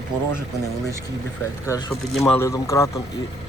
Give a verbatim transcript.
порожику, невеличкий дефект. Каже, що піднімали домкратом і